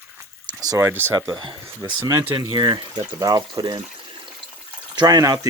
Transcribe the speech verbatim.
So I just have the, the cement in here, got the valve put in, trying out the